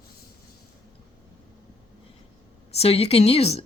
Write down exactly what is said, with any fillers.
So you can use